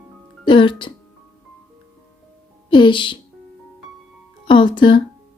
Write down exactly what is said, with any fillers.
dört, beş, altı,